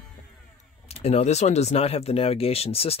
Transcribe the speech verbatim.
And now this one does not have the navigation system.